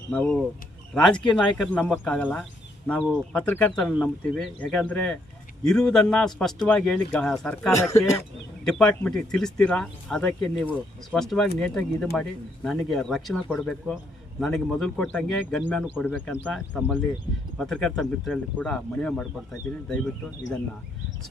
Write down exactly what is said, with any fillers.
ನಾವು ರಾಜಕೀಯ ನಾಯಕರನ್ನ ನಂಬಕ್ಕಾಗಲ್ಲ, ನಾವು ಪತ್ರಕರ್ತರನ್ನು ನಂಬ್ತೀವಿ. ಯಾಕಂದರೆ ಇರುವುದನ್ನು ಸ್ಪಷ್ಟವಾಗಿ ಹೇಳಿ ಗ ಸರ್ಕಾರಕ್ಕೆ ಡಿಪಾರ್ಟ್ಮೆಂಟಿಗೆ ತಿಳಿಸ್ತೀರಾ, ಅದಕ್ಕೆ ನೀವು ಸ್ಪಷ್ಟವಾಗಿ ನೀಟಾಗಿ ಇದು ಮಾಡಿ ನನಗೆ ರಕ್ಷಣೆ ಕೊಡಬೇಕು. ನನಗೆ ಮೊದಲು ಕೊಟ್ಟಂಗೆ ಗನ್ಮ್ಯಾನು ಕೊಡಬೇಕಂತ ತಮ್ಮಲ್ಲಿ ಪತ್ರಕರ್ತ ಮಿತ್ರರಲ್ಲಿ ಕೂಡ ಮನವಿ ಮಾಡಿಕೊಡ್ತಾ ಇದ್ದೀನಿ. ದಯವಿಟ್ಟು ಇದನ್ನು